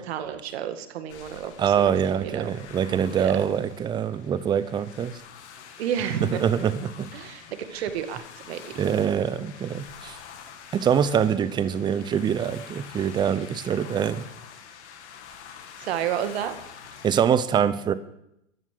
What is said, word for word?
talent shows coming on or Oh yeah, something, you okay. know. Like an Adele, Yeah. like um, lookalike contest. Yeah. Like a tribute act, maybe. Yeah, yeah, yeah. It's almost time to do Kings of Leon tribute act. If you're down, we can start a band. Sorry, what was that? It's almost time for